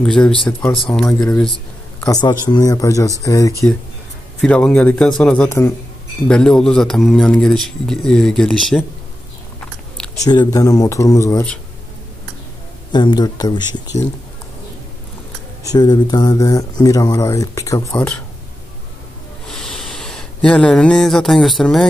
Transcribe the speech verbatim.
güzel bir set varsa ona göre biz kasa açılımını yapacağız. Eğer ki Firavun geldikten sonra zaten belli oldu zaten mumyanın geliş, e, gelişi. Şöyle bir tane motorumuz var. M dört'te bu şekil. Şöyle bir tane de Miramar'a ait pick-up var. Diğerlerini zaten göstermeye